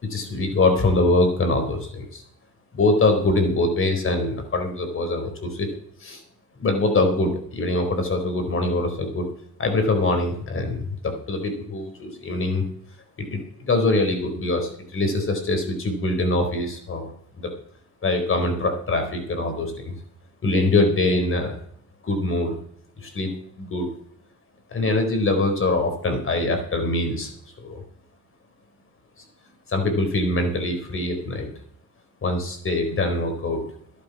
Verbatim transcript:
which is we got from the work and all those things. Both are good in both ways, and according to the person who choose it. But both are good. Evening workout is also good. Morning workout is also good. I prefer morning, and the, to the people who choose evening, it, it, it also really good because it releases the stress which you build in office or the where you come in tra- traffic and all those things. You'll end your day in a good mood. You sleep good, and energy levels are often high after meals. So some people feel mentally free at night once they've done workout.